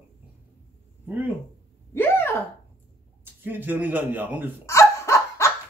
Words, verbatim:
For real? Yeah. She didn't tell me nothing, y'all. I'm just.